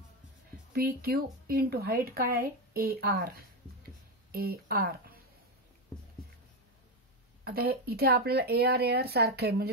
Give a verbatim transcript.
P Q into height काय आहे A R A R. आता हे इथे आपल्याला ए आर ए आर सारखं आहे म्हणजे